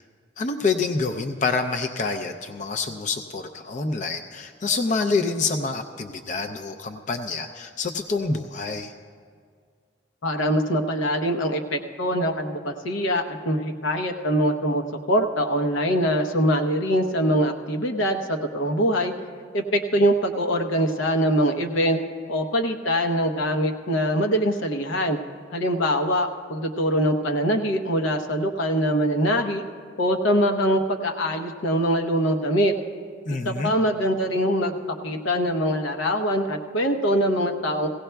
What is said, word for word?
Anong pwedeng gawin para mahikayat yung mga sumusuporta online na sumali rin sa mga aktibidad o kampanya sa totoong buhay? Para mas mapalalim ang epekto ng adbokasya at mahikayat ang mga sumusuporta online na sumali rin sa mga aktibidad sa totoong buhay, epekto yung pag-oorganisa ng mga event o palitan ng gamit na madaling salihan. Halimbawa, pagtuturo ng pananahi mula sa lokal na mananahi o samahang pag-aayos ng mga lumang damit. Isa pa, Mhm. maganda ring magpakita ng mga larawan at kwento ng mga taong